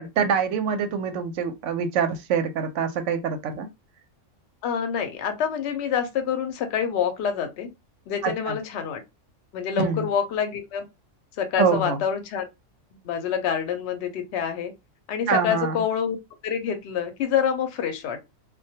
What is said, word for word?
त्या डायरीमध्ये तुम्ही तुमचे अ, विचार शेअर करता, असं काही करता का? अ, नाही. आता म्हणजे मी जास्त करून सकाळी वॉकला जाते, ज्याच्याने अच्छा. मला छान वाटतं. म्हणजे लवकर हं. वॉकला गेलं, हो, सकाळचं हो. वातावरण छान, बाजूला गार्डनमध्ये तिथे आहे आणि हां, सकाळचं हां. कोवळं ऊन वगैरे घेतलं, की जरा मग फ्रेश वाटतं.